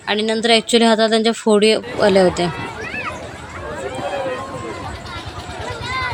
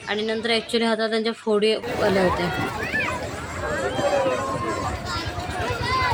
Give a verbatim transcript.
आणि नंतर ॲक्च्युली हातात त्यांच्या फोडी आल्या होत्या.